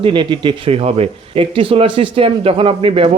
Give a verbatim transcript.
দিন এটি টেকসই হবে। একটি সোলার সিস্টেম যখন আপনি ব্যবহার